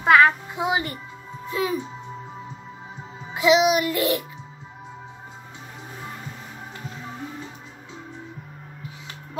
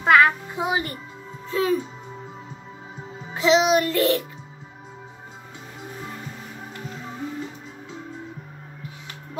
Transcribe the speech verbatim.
ปากเคอลิกเคอลิกบ